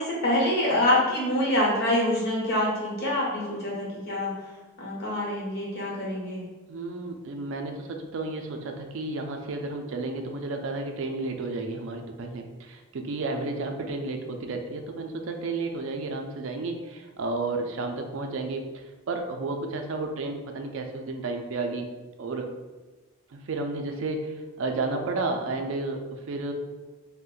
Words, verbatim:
इससे पहले आपकी मूल यात्रा योजना क्या थी? क्या आपने सोचा था कि क्या अ, कहाँ रहेंगे, क्या करेंगे? हुँ, अ, मैंने तो सच बताऊँ ये सोचा था कि यहाँ से अगर हम चलेंगे तो मुझे लगा था कि ट्रेन लेट हो जाएगी हमारी तो पहले। क्योंकि एवरेज यहाँ पे ट्रेन लेट होती रहती है, तो मैंने सोचा ट्रेन लेट हो जाएगी, आराम से जाएँगे और शाम तक पहुँच जाएँगे। पर हुआ कुछ ऐसा, वो ट्रेन पता नहीं कैसे उस दिन टाइम पे आ गई और फिर हमने जैसे अ, जाना पड़ा एंड फिर